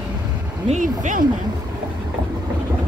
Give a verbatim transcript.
Me filming.